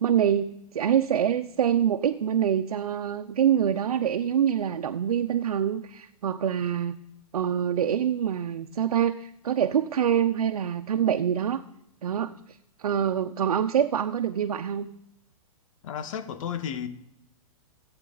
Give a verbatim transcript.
money, chị ấy sẽ send một ít money cho cái người đó để giống như là động viên tinh thần, hoặc là ờ, để mà sao ta, có thể thuốc thang hay là thăm bệnh gì đó đó. Ờ, còn ông sếp của ông có được như vậy không? À, sếp của tôi thì